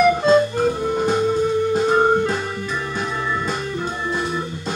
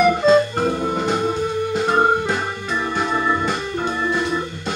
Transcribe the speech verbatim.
(no speech)